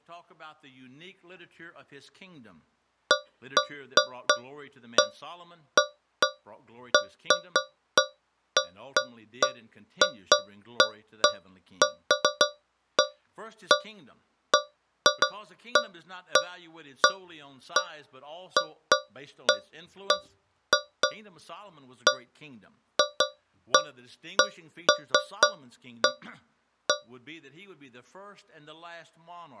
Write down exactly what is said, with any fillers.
talk about the unique literature of his kingdom. Literature that brought glory to the man Solomon, brought glory to his kingdom, and ultimately did and continues to bring glory to the heavenly King. First, his kingdom. Because the kingdom is not evaluated solely on size, but also based on its influence, the kingdom of Solomon was a great kingdom. One of the distinguishing features of Solomon's kingdom would be that he would be the first and the last monarch